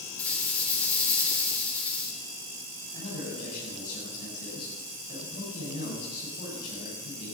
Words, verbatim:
Another objection in circumstance is that the Pokian nodes support each other